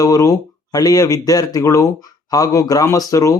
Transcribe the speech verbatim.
ಅವರು, ಹಳ್ಳಿಯ ವಿದ್ಯಾರ್ಥಿಗಳು ಹಾಗೂ ಗ್ರಾಮಸ್ಥರು